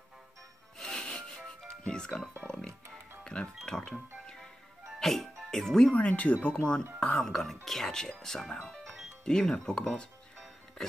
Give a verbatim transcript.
He's gonna follow me. Can I talk to him? Hey, if we run into a Pokemon, I'm gonna catch it somehow. Do you even have Pokeballs?